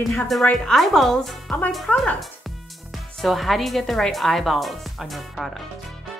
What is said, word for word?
didn't have the right eyeballs on my product. So how do you get the right eyeballs on your product?